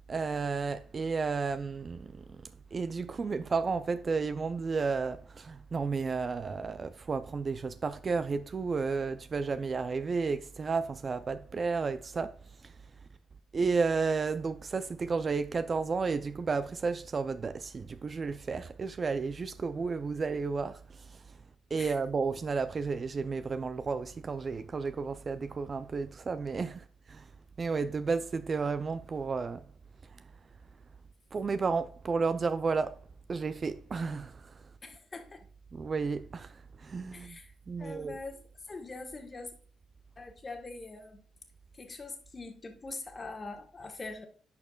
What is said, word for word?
Euh, et, euh, et du coup, mes parents, en fait, euh, ils m'ont dit euh, non, mais euh, faut apprendre des choses par cœur et tout, euh, tu vas jamais y arriver, et cetera. Enfin, ça va pas te plaire et tout ça. Et euh, donc, ça, c'était quand j'avais quatorze ans. Et du coup, bah, après ça, j'étais en mode bah, si, du coup, je vais le faire et je vais aller jusqu'au bout et vous allez voir. Et euh, bon, au final, après, j'ai- j'aimais vraiment le droit aussi quand j'ai quand j'ai commencé à découvrir un peu et tout ça. Mais, mais ouais, de base, c'était vraiment pour. euh, pour mes parents, pour leur dire voilà, je l'ai fait. Vous voyez. Ah Mais bah, c'est bien, c'est bien. Euh, tu avais euh, quelque chose qui te pousse à, à faire.